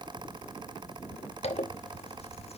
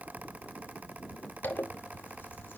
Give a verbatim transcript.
(no speech)